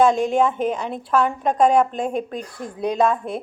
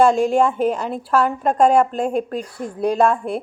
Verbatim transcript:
आलेली आहे आणि छान प्रकारे आपले हे पीठ शिजलेलं आहे।